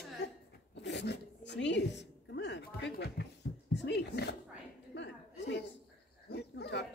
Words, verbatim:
Sneeze. Come on, big one. Sneeze. Come on, sneeze. No, talk.